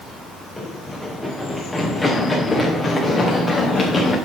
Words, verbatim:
(no speech)